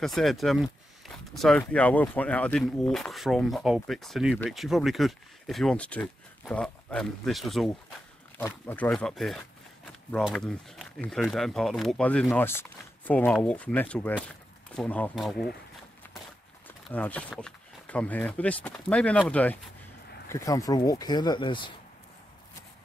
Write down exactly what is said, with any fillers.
I said, um, so yeah, I will point out I didn't walk from Old Bix to New Bix. You probably could if you wanted to, but um, this was all, I, I drove up here rather than include that in part of the walk. But I did a nice four mile walk from Nettlebed, four and a half mile walk, and I just thought I'd come here. But this, maybe another day, could come for a walk here. Look, there's